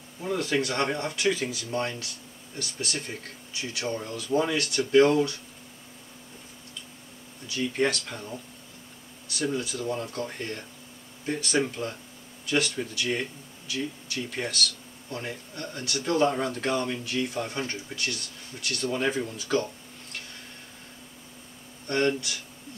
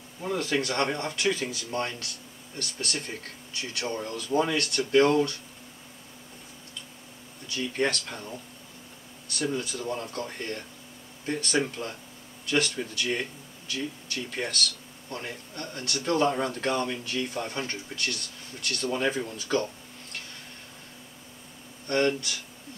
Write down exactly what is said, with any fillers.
One of the things I have, I have two things in mind as specific tutorials. One is to build a G P S panel similar to the one I've got here, a bit simpler, just with the G, G, G P S on it, uh, and to build that around the Garmin G five hundred, which is which is the one everyone's got. And